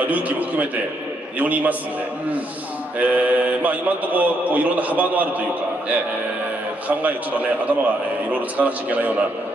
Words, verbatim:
ルーキーも含めてよにんいますんで、うんえーまあ、今のところこういろんな幅のあるというか、えー、考えがちょっとね頭が、えー、いろいろ使わなきゃいけないような